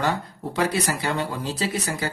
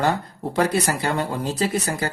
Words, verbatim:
ऊपर की संख्या में और नीचे की संख्या